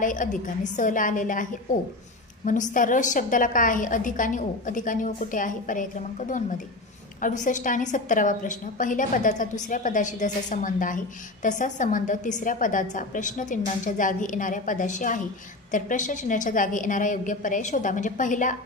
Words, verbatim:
अधिक आणि स ला आलेला आहे ओ, म्हणून त्या रस शब्दाला काय आहे अधिक आणि ओ. अधिक आणि ओ कुठे आहे पर्याय क्रमांक दोन मध्ये. अडुसष्ट आणि सत्तरावा प्रश्न. पहिल्या पदाचा दुसऱ्या पदाशी जसा संबंध आहे तसा संबंध तिसऱ्या पदाचा प्रश्नचिन्हांच्या जागी येणाऱ्या पदाशी आहे. तर प्रश्नचिन्हाच्या जागी येणारा योग्य पर्याय शोधा. म्हणजे पहिला